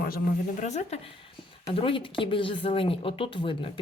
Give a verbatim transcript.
можемо відобразити, а другий такий більш зелені. Отут видно.